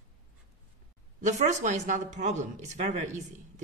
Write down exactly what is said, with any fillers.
The first one is not a problem. It's very, very easy.